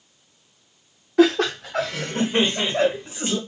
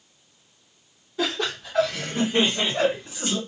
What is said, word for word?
(no speech)